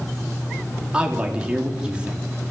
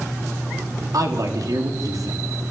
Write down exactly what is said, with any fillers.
I would like to hear what you think.